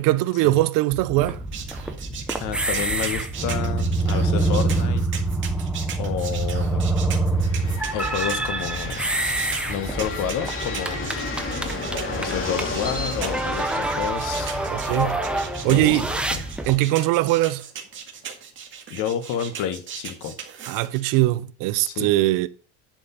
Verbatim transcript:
¿Qué otros videojuegos te gusta jugar? Ah, también me gusta a veces Fortnite o, o juegos como no un solo jugador, como God of War o Oye, ¿y en qué consola juegas? Yo juego en Play cinco. Ah, qué chido. Este... Sí.